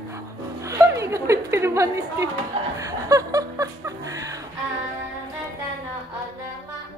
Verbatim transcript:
歯磨いてる真似してる。